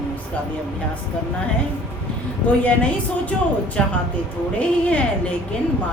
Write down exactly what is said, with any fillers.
उसका भी अभ्यास करना है। तो यह नहीं सोचो चाहते थोड़े ही हैं, लेकिन